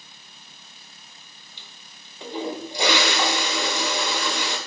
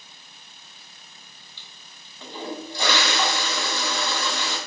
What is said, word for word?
(no speech)